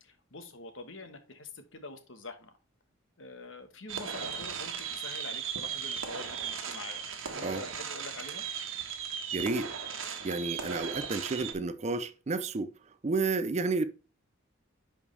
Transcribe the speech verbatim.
بُص، هو طبيعي إنك تحس بكده وسط الزحمة. آآ في مثلًا طُرق ممكن تسهّل عليك تلاحظ الإشارات اللي أنت ماشي معاها. آه، تحب أقول لك عليها؟ يا ريت. يعني أنا أوقات بانشغل بالنقاش نفسه، ويعني